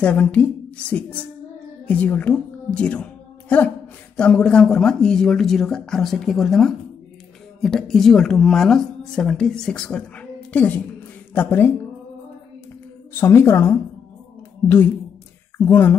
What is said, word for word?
Seventy six is equal to zero है। तो आम गोटे काम Karma is equal to zero का आर सेट के करदेमा एटा is equal to minus seventy six करदेमा ठीक अच्छे। तापर समीकरण दुई गुणन